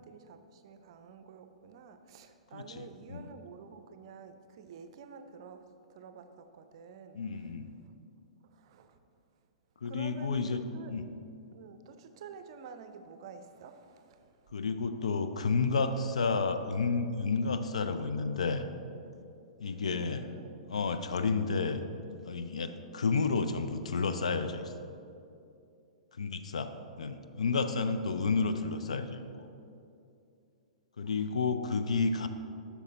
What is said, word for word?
들이 자부심이 강한 거였구나. 나는 그치. 이유는 모르고 그냥 그 얘기만 들어, 들어봤었거든. 음. 그리고 이제 그, 음, 또 추천해줄 만한 게 뭐가 있어? 그리고 또 금각사, 은, 은각사라고 있는데 이게 어, 절인데 이게 금으로 전부 둘러싸여져 있어. 금각사는, 은각사는 또 은으로 둘러싸여져 있고, 그리고 극이 가,